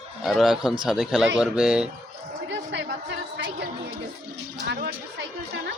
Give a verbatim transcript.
আরো এখন ছাদে খেলা করবে।